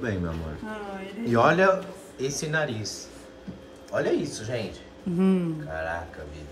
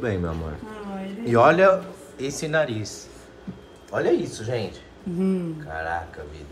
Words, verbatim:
Bem, meu amor. Ai, e olha esse nariz. Olha isso, gente. Uhum. Caraca, vida.